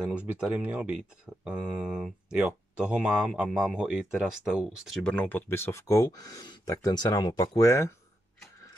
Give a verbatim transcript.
Ten už by tady měl být. Uh, jo, toho mám a mám ho i teda s tou stříbrnou podpisovkou. Tak ten se nám opakuje.